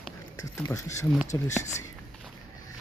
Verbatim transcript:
বাসার সামনে চলে এসেছি।